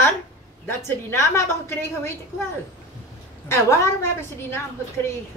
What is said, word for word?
Dat ze die naam hebben gekregen, weet ik wel. En waarom hebben ze die naam gekregen?